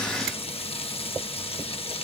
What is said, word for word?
(no speech)